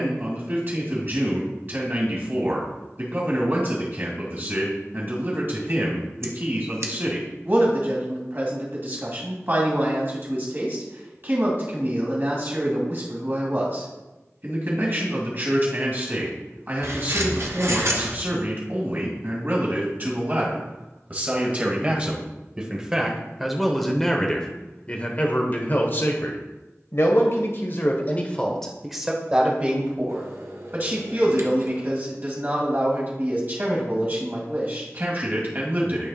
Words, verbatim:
On the fifteenth of June, ten ninety-four, the governor went to the camp of the Cid and delivered to him the keys of the city. One of the gentlemen present at the discussion, finding my answer to his taste, came up to Camille and asked her in a whisper who I was. In the connection of the church and state, I have considered the former as subservient only and relative to the latter, a salutary maxim, if in fact, as well as in narrative, it have ever been held sacred. No one can accuse her of any fault, except that of being poor, but she feels it only because it does not allow her to be as charitable as she might wish. Captured it and lived in it.